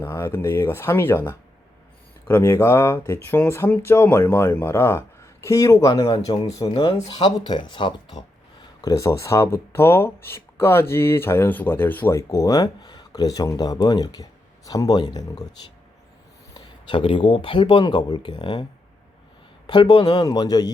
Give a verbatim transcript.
아 근데 얘가 삼이잖아. 그럼 얘가 대충 삼 점 얼마 얼마라 K로 가능한 정수는 사부터야. 사부터. 그래서 사부터 십까지 자연수가 될 수가 있고, 그래서 정답은 이렇게 삼 번이 되는 거지. 자, 그리고 팔 번 가볼게. 팔 번은 먼저